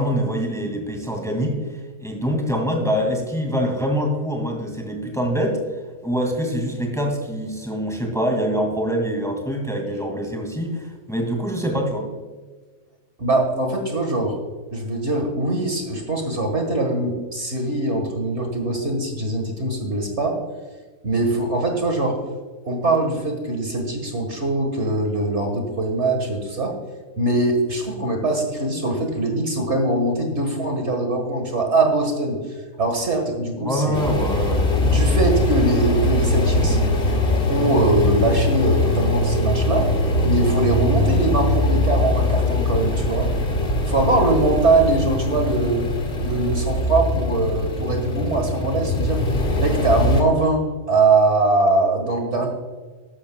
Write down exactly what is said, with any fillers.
On a voyé les, les Pacers gagner. Et donc, tu es en mode, bah, est-ce qu'ils valent vraiment le coup en mode c'est des putains de bêtes? Ou est-ce que c'est juste les Cavs qui sont, je sais pas, il y a eu un problème, il y a eu un truc avec des gens blessés aussi. Mais du coup, je sais pas, tu vois. Bah, en fait, tu vois, genre, je veux dire, oui, je pense que ça n'aurait pas été la même série entre New York et Boston si Jason Tatum ne se blesse pas. Mais il faut, en fait, tu vois, genre, on parle du fait que les Celtics sont chauds, que le, leurs deux premiers matchs, tout ça. Mais je trouve qu'on met pas assez de crédit sur le fait que les Knicks sont quand même remontés deux fois en écart de vingt points, tu vois, à Boston. Alors certes, du coup, ouais, c'est ouais, ouais. du fait que les, que les Celtics ont euh, lâché euh, totalement ces matchs-là, mais il faut les remonter les vingt points d'écart en un carton quand même, tu vois. Il faut avoir le mental, les gens, tu vois, le, le sang-froid pour, euh, pour être bon à ce moment-là et se dire, mec, t'es à moins vingt à, dans le dernier.